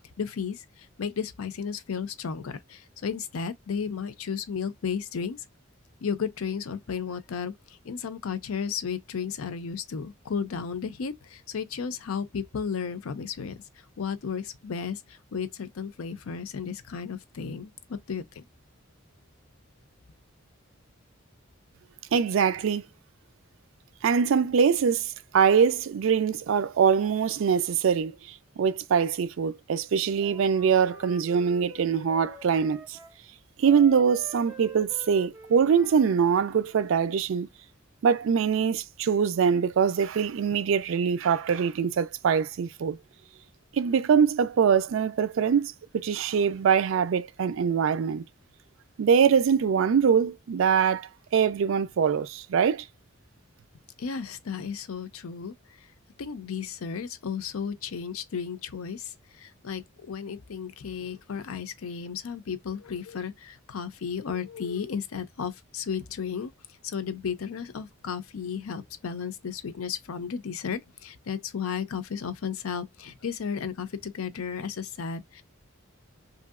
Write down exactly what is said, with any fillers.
The fizz make the spiciness feel stronger. So instead, they might choose milk-based drinks, yogurt drinks, or plain water. In some cultures, sweet drinks are used to cool down the heat. So it shows how people learn from experience, what works best with certain flavors and this kind of thing. What do you think? Exactly. And in some places, iced drinks are almost necessary with spicy food, especially when we are consuming it in hot climates. Even though some people say cool drinks are not good for digestion, but many choose them because they feel immediate relief after eating such spicy food. It becomes a personal preference which is shaped by habit and environment. There isn't one rule that everyone follows, right? Yes, that is so true. I think desserts also change drink choice. Like when eating cake or ice cream, some people prefer coffee or tea instead of sweet drink. So the bitterness of coffee helps balance the sweetness from the dessert. That's why coffees often sell dessert and coffee together as a set.